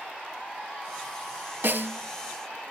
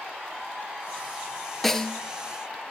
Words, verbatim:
(no speech)